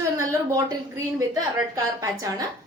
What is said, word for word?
നല്ലൊരു bottle green with red colour patch ആണ്.